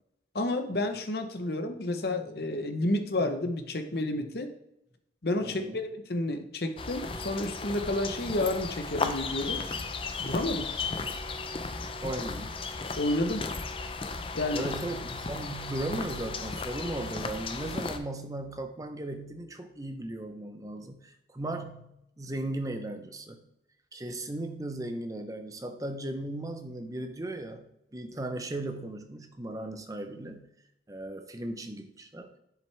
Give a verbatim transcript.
Ama ben şunu hatırlıyorum. Mesela e, limit vardı, bir çekme limiti. Ben o çekme limitini çektim. Sonra üstünde kalan şeyi yarın çekerim diyordum. Tamam mı? Aynen. Oynadım. Yani evet, evet. Sen duramıyor zaten. Sorun orada yani. Ne zaman masadan kalkman gerektiğini çok iyi biliyor olman lazım. Kumar zengin eğlencesi. Kesinlikle zengin eğlencesi. Hatta Cem Yılmaz mı ne biri diyor ya, bir tane şeyle konuşmuş, kumarhane sahibiyle. Ee, film için gitmişler.